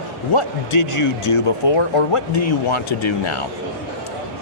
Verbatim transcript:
What did you do before, or what do you want to do now?